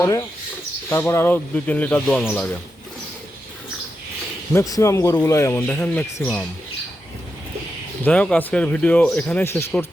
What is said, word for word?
পরে তারপর আরও দুই তিন লিটার দোয়ানো লাগে। ম্যাক্সিমাম গরুগুলো এমন, দেখেন ম্যাক্সিমাম। যাই হোক, আজকের ভিডিও এখানেই শেষ করছি।